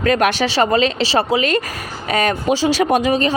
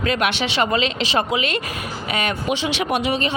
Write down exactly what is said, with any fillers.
বাসার সকলে সকলেই প্রশংসা পঞ্চমুখী